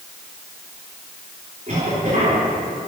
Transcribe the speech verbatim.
(no speech)